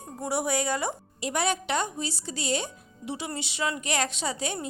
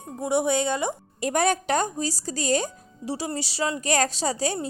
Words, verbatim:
গুঁড়ো হয়ে গেল। এবার একটা হুইস্ক দিয়ে দুটো মিশ্রণকে একসাথে